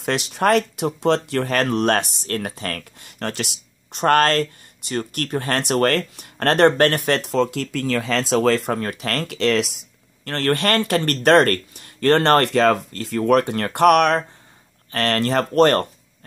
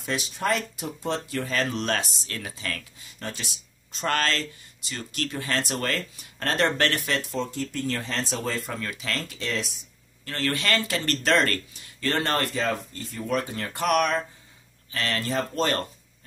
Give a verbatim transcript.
fish, try to put your hand less in the tank. You know, just try to keep your hands away. Another benefit for keeping your hands away from your tank is, you know, your hand can be dirty. You don't know if you have if you work on your car and you have oil